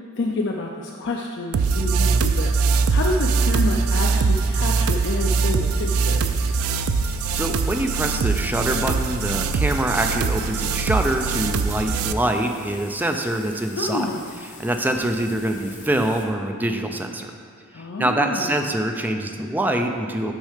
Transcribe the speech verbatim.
thinking about this question, how does the camera actually capture anything in the picture? So when you press the shutter button, the camera actually opens its shutter to light light in a sensor that's inside. Oh. And that sensor is either going to be film or a digital sensor. Oh. Now that sensor changes the light into a